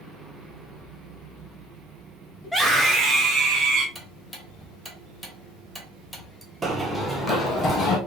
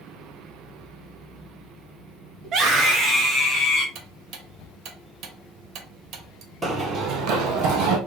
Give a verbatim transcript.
(no speech)